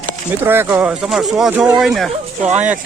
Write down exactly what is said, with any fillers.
મિત્રો એક તમારે શો જોવો હોય ને તો અહીંયા